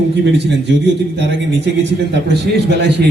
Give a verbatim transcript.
হুমকি মেরেছিলেন, যদিও তিনি তার আগে নিচে গেছিলেন, তারপরে শেষ বেলায় সেই